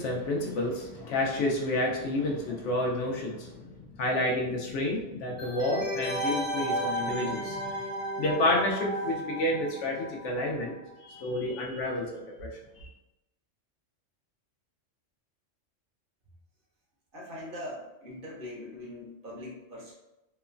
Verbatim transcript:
and principles, Cassius reacts to events with raw emotions, highlighting the strain that the war and guilt place on individuals. Their partnership, which began with strategic alignment, slowly unravels under pressure. I find the interplay between public pers-